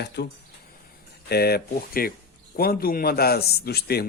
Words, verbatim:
certo? É porque quando uma das dos termos